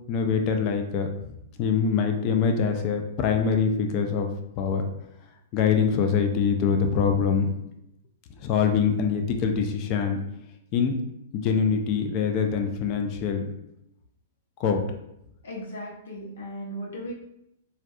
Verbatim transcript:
innovator like uh, he might emerge as a primary figures of power, guiding society through the problem solving and ethical decision in genuinity rather than financial quote. Exactly. And what do we